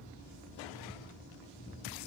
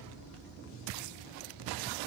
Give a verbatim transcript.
(no speech)